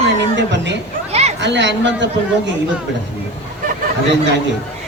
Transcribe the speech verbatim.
ಹಿಂದೆ ಬನ್ನಿ, ಅಲ್ಲಿ ಹನುಮಂತಪ್ಪಗೆ ಹೋಗಿ ಇವತ್ತು ಬಿಡ. ಅದರಿಂದಾಗಿ